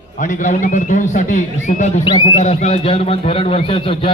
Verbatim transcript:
आणि ground number दोन साठी सुद्धा दुसरा पुकार असणारा जयमान धरण वर्षाचं